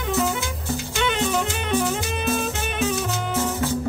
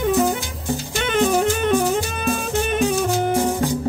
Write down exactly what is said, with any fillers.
(no speech)